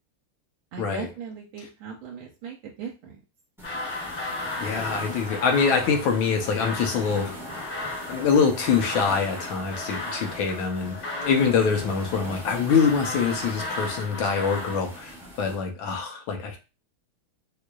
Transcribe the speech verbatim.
I Right. definitely think compliments make a difference. Yeah, I do. I mean, I think for me, it's like I'm just a little a little too shy at times to to pay them, and even though there's moments where I'm like, I really want to say this to this person, guy or girl, but like, ah, like I